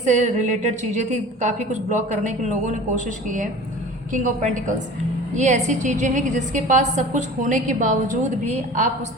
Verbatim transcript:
से रिलेटेड चीज़ें थी, काफ़ी कुछ ब्लॉक करने की लोगों ने कोशिश की है। किंग ऑफ पेंटिकल्स ये ऐसी चीज़ें हैं कि जिसके पास सब कुछ होने के बावजूद भी आप उस